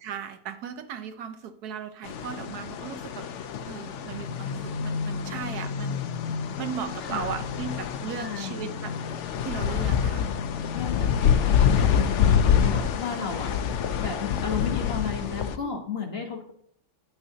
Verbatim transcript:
ใช่ ต่างคนก็ต่างมีความสุข เวลาเราถ่ายทอดออกมา เราก็รู้สึกแบบ เออ มันมีความสุข มัน มันใช่อะ มัน มันเหมาะกับคเร่าะ อะ ที่แบบเลืใชอกชี่ วิตแบบที่เราเลือก ก็ ว่าเราอะแบบอารมณ์ไม่ดีตอนนั้น แล้วก็เหมือนได้ทบ